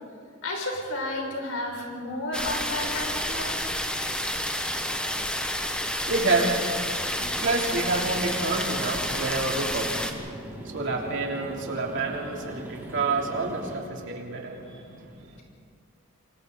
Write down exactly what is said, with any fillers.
I should try to have more environmental. You can. Plus, we have public transport now wherever we go. Solar panels, solar panels, electric cars, all that stuff is getting better.